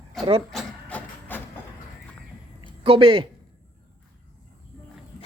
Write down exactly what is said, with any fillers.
รถโกเบ